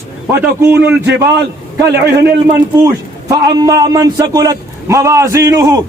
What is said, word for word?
وتكون الجبال كالعهن المنفوش فأما من ثقلت موازينه